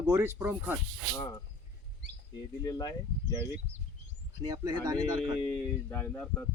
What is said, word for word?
गोरेज प्रॉम खत हा हे दिलेलं आहे जैविक आणि आपलं हे दाणेदार खत दाणेदार खत